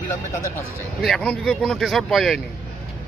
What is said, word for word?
বিলম্বে তাদের ফাঁসি চাই। এখনো তো কোনো ট্রেস আউট পাওয়া যায়নি।